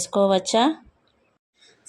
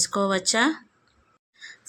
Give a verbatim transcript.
వేసుకోవచ్చా?